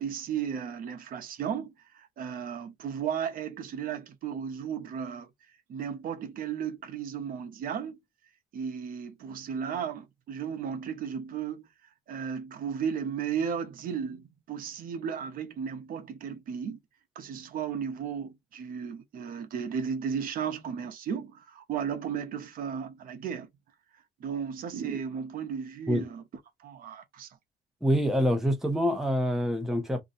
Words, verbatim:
baisser euh, l'inflation, euh, pouvoir être celui-là qui peut résoudre euh, n'importe quelle crise mondiale. Et pour cela, je vais vous montrer que je peux euh, trouver les meilleurs deals possibles avec n'importe quel pays, que ce soit au niveau du, euh, des, des, des échanges commerciaux ou alors pour mettre fin à la guerre. Donc ça, c'est mon point de vue oui. euh, par rapport à tout ça. Oui, alors justement, euh, donc tu as